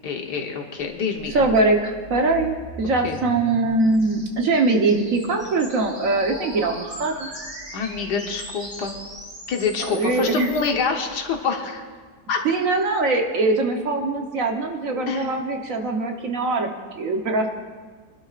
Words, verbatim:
E, e o quê? Dimmi. Só agora é que reparei. O Já quê? são. Já é meio-dia e vinte e quatro, então ah, eu tenho que ir almoçar. Ai, amiga, desculpa. Quer dizer, desculpa, foste tu que me ligaste, desculpa. Sim, não, não, eu, eu também falo demasiado. Não, mas eu agora estava a ver que já estava aqui na hora, porque eu por acaso